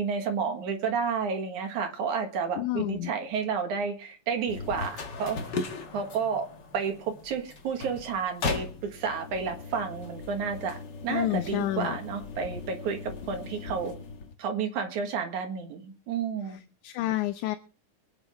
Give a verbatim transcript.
ในสมองเลยก็ได้ อะไรเงี้ยค่ะ เขาอาจจะแบอืบวินิจฉัม ยให้เราได้ ได้ดีกว่า เพราะ เขาก็ไปพบชื่อ ผู้เชี่ยวชาญ ไปปรึกษา ไปรับฟัง มันก็น่าจะ นอ่า าจะใชดีกว่า่ เนาะ ไป ไปคุยกับคนที่เขา เขามีความเชี่ยวชาญด้านนี้ อืม ใช่ ๆ